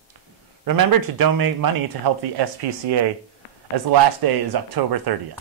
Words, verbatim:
Remember to donate money to help the S P C A, as the last day is October thirtieth.